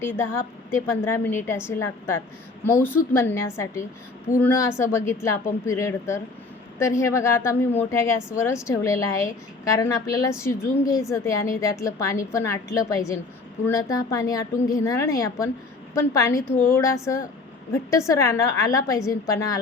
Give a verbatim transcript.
दहा ते पंधरा मिनिट असे लागतात मऊसूत बनण्यासाठी, पूर्ण असं बघितलं आपण पिरियड तर तर हे बघा आता मी मोठ्या गॅसवरच ठेवलेलं आहे, कारण आपल्याला शिजून घ्यायचं ते आणि त्यातलं पाणी पण आटलं पाहिजे. पूर्णतः पाणी आटून घेणार नाही आपण, पण पाणी थोडंसं घट्टसर आला आला पाहिजे, पणा आला